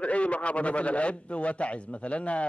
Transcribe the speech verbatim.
أي محافظة مثلا الأب وتعز مثلا